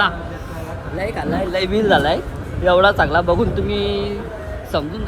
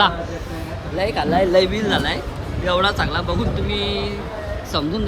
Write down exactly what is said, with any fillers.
लय खाल्लाय, लय बिल झालाय एवढा चांगला बघून तुम्ही समजून